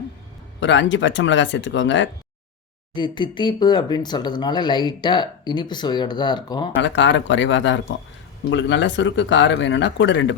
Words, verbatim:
ஒரு அஞ்சு பச்சை மிளகாய் சேர்த்துக்கோங்க. இது தித்திப்பு அப்படின்னு சொல்கிறதுனால லைட்டாக இனிப்பு சுவையோடு தான் இருக்கும், அதனால் காரம் குறைவாக தான் இருக்கும். உங்களுக்கு நல்லா சுருக்கு காரம் வேணும்னா கூட ரெண்டு